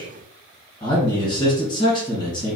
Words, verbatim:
I'm the assistant sexton at Saint